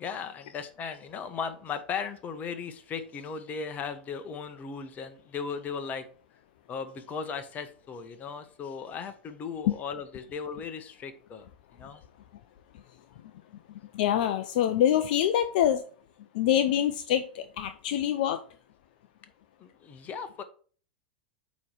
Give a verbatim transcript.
Yeah, I understand. You know, my my parents were very strict. You know, they have their own rules, and they were they were like, uh, because I said so. You know, so I have to do all of this. They were very strict. Uh, you know, Yeah, so do you feel that the they being strict actually worked? Mm, yeah, for